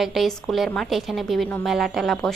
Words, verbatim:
একটা স্কুলের মাঠ, এখানে বিভিন্ন মেলা টেলা বসে।